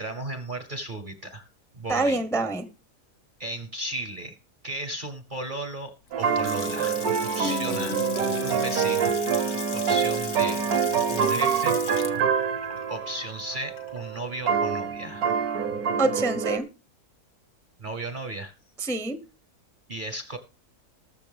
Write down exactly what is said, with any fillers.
Entramos en muerte súbita. Está Voy. bien, está bien. En Chile, ¿qué es un pololo o polola? Opción A, un vecino. Opción B, un jefe. Opción C, un novio o novia. Opción C. Novio o novia. Sí. Y es co-